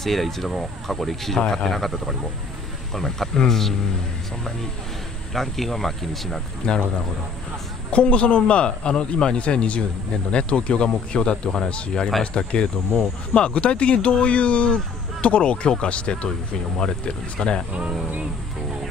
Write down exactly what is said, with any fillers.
セーラー一度も過去歴史上勝ってなかったとかでも、はいはい、この前勝ってますし、うんうん、そんなにランキングはまあ気にしなくていい。なるほどなるほど。今後その、まあ、あの今にせんにじゅうねんの、ね、東京が目標だというお話ありましたけれども、はい、まあ、具体的にどういうところを強化してというふうに思われているんですかね。うんと